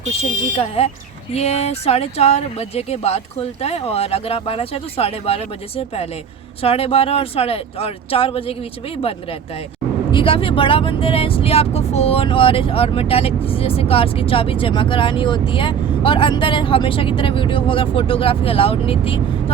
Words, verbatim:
कृष्ण जी का है। ये साढ़े चार बजे के बाद खुलता है और अगर आप आना चाहें तो साढ़े बारह बजे से पहले, साढ़े बारह और साढ़े और चार बजे के बीच में ही बंद रहता है। ये काफ़ी बड़ा मंदिर है, इसलिए आपको फ़ोन और और मेटालिक चीज़ें जैसे कार्स की चाबी जमा करानी होती है और अंदर हमेशा की तरह वीडियो वगैरह फोटोग्राफी अलाउड नहीं थी। तो